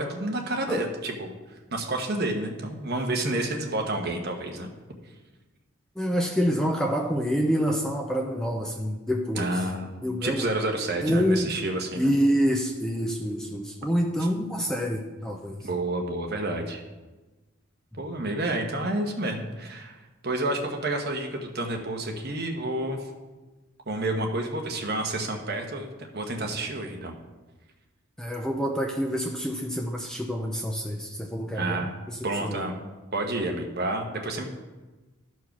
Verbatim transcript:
é tudo na cara dela, tipo, nas costas dele, né? Então, vamos ver se nesse eles botam alguém, talvez, né? Eu acho que eles vão acabar com ele e lançar uma parada nova, assim, depois. Ah, Eu tipo penso. zero zero sete, né? Desse estilo, assim, né? Isso, isso, isso, isso. Ou então uma série, talvez. Boa, boa, verdade. Boa, amigo. É, então é isso mesmo. Pois eu acho que eu vou pegar essa dica do Thunderbolts aqui, vou comer alguma coisa e vou ver se tiver uma sessão perto, eu vou tentar assistir hoje, então. É, eu vou botar aqui, ver se eu consigo fim de semana assistir o Premonição seis. Você falou que é bom. Ah, Ver se eu pronto. consigo. ah, Pode ir, amigo. Vá. Depois você